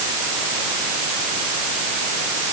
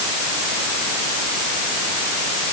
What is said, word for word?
(no speech)